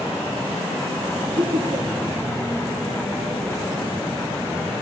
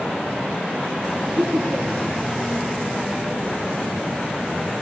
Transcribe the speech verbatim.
(no speech)